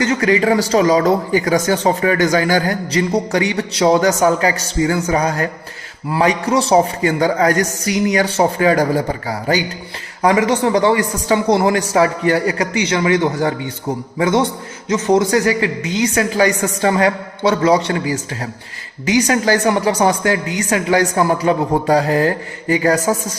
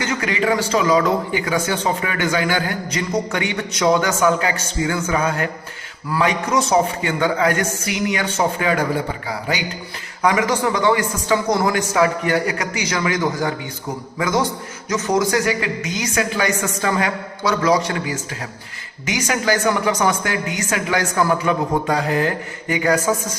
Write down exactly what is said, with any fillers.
जो क्रिएटर है मिस्टर ओलाडो एक रसिया सॉफ्टवेयर डिजाइनर हैं जिनको करीब चौदह साल का एक्सपीरियंस रहा है माइक्रोसॉफ्ट के अंदर as a senior software developer का, राइट। हाँ मेरे दोस्त मैं बताऊँ इस सिस्टम को उन्होंने स्टार्ट किया इकतीस जनवरी दो हज़ार बीस को। मेरे दोस्त जो फोर्सेज है एक डिसेंट्रलाइज सिस्टम है और ब्लॉकचेन बेस्ड है। डिसेंट्रलाइज का मतलब समझते हैं, डिसेंट्रलाइज का मतलब होता है एक ऐसा सिस्टम